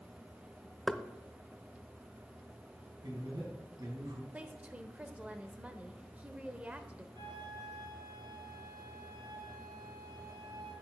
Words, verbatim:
Placed between Crystal and his money, he really acted